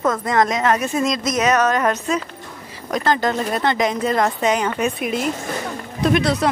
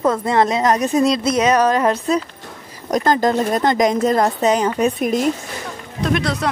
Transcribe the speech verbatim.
फंसते हाल है आगे से नीट दी है और हर से और इतना डर लग रहा है, इतना डेंजर रास्ता है यहाँ पे सीढ़ी। तो फिर दोस्तों